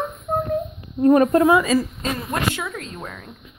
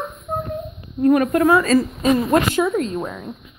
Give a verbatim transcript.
You want to put them on? And, and what shirt are you wearing?